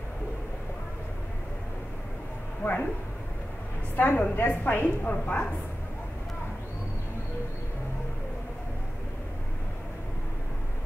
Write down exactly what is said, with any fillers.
One, stand on their spine or backs.